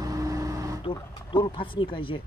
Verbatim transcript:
또 노를 팠으니까 이제